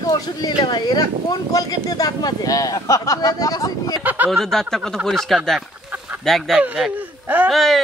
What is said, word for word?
ওষুধ নিলে ভাই এরা কোন কলগেট দিয়ে দাঁত মাজে? ওদের কাছে কি ওদের দাঁতটা কত পরিষ্কার দেখ দেখ দেখ দেখ।